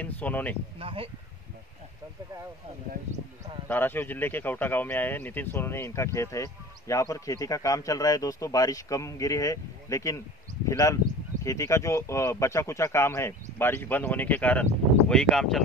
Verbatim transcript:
सोनोने धाराशिव जिले के कौटा गांव में आए हैं। नितिन सोनोने इनका खेत है। यहाँ पर खेती का काम चल रहा है दोस्तों। बारिश कम गिरी है, लेकिन फिलहाल खेती का जो बचा कुचा काम है बारिश बंद होने के कारण वही काम चल